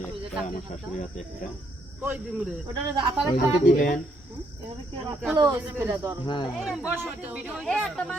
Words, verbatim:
আমার শাশুড়ি হাতে একটা কই দিম রে ওটা আতারে খাওয়া দিবেন এবারে কি হলো করে ধর হ্যাঁ বসো ভিডিও এই একটা